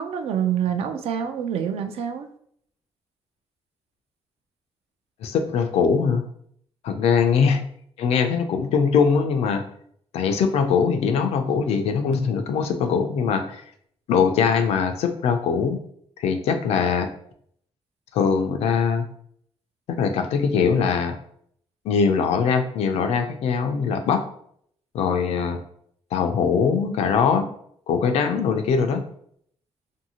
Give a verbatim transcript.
Món đó là là nấu làm sao á? Nguyên liệu làm sao á? Súp rau củ hả? Thật ra nghe em nghe thấy nó cũng chung chung á, nhưng mà tại súp rau củ thì chỉ nấu rau củ gì thì nó cũng thành được cái món súp rau củ, nhưng mà đồ chay mà súp rau củ thì chắc là thường người ta chắc là cập tới cái kiểu là nhiều loại ra nhiều loại rau khác nhau như là bắp, rồi à, tàu hũ, cà rốt, củ cải trắng rồi này kia rồi đó.